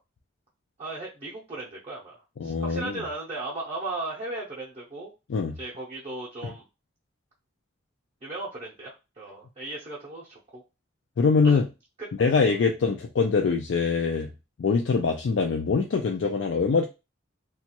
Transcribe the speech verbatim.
아, 해- 미국 브랜드일 거야, 아마. 확실하진 어, 않은데, 아마, 아마 해외 브랜드고, 응. 이제 거기도 좀 유명한 브랜드야. 어, 에이에스 같은 것도 좋고. 그러면은 그, 내가 음, 얘기했던 조건대로 이제 모니터를 맞춘다면 모니터 견적은 한 얼마